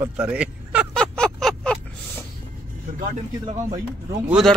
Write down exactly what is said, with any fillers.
पत्थर है। फिर गार्डन की लगाऊं भाई, उधर